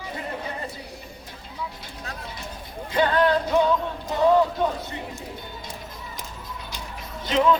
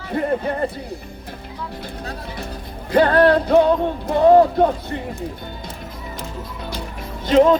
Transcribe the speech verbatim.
감동은 뭐 없지